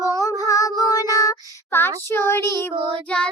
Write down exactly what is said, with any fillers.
ভাবনা পাশরি বোঝা